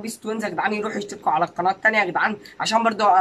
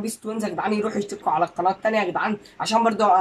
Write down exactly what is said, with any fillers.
بيستونز يا جدعان يروحوا يشتركوا على القناه الثانيه يا جدعان عشان برضو